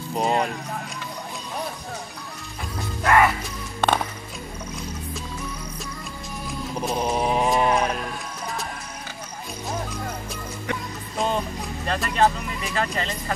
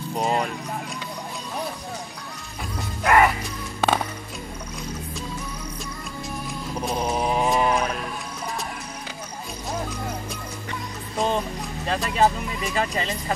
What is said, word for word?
ball. Ball. तो जैसा कि आप लोगों ने देखा चैलेंज